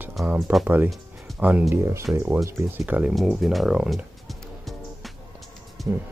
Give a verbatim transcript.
um, properly on there, so it was basically moving around. Hmm.